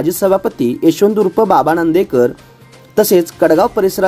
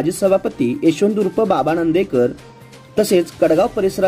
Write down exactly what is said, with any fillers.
माजी सभापती यशवंत उर्फ बाबा नांदेकर तसेच कडगाव परिसरात